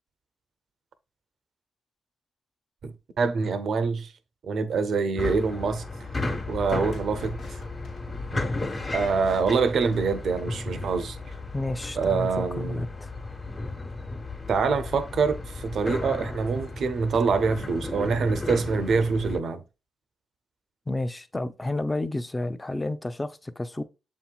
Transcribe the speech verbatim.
نبني أموال ونبقى زي إيلون ماسك وورن بافيت. آه والله بتكلم بجد يعني مش مش بهزر. ماشي، تعال نفكر آه بجد. تعال نفكر في طريقة إحنا ممكن نطلع بيها فلوس أو إن إحنا نستثمر بيها الفلوس اللي معانا. ماشي، طب هنا بقى يجي السؤال، هل انت شخص كسول